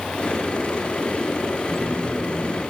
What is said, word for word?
(no speech)